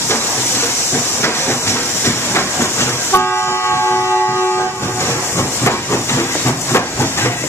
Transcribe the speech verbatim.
(no speech)